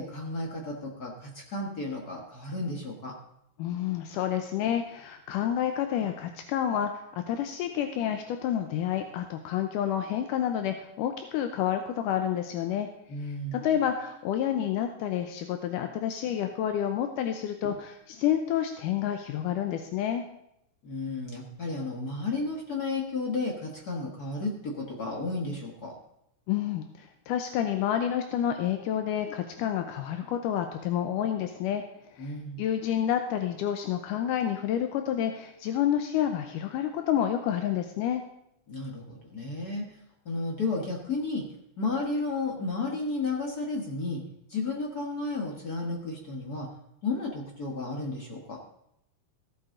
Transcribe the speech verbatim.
考え方とか価値観っていうのが変わるんでしょうか？うん、そうですね。考え方や価値観は新しい経験や人との出会い、あと環境の変化などで大きく変わることがあるんですよね。うん。例えば、親になったり、仕事で新しい役割を持ったりすると、自然と視点が広がるんですね。うん、やっぱりあの、周りの人の影響で価値観が変わるっていうことが多いんでしょうか？うん、確かに周りの人の影響で価値観が変わることはとても多いんですね。うん。友人だったり上司の考えに触れることで自分の視野が広がることもよくあるんですね。なるほどね。あの、では逆に、周りの周りに流されずに、自分の考えを貫く人には、どんな特徴があるんでしょうか？